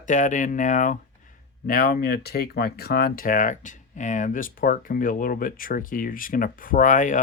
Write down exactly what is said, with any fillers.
that in now. Now I'm going to take my contact, and this part can be a little bit tricky. You're just going to pry up